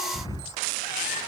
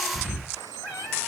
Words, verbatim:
(no speech)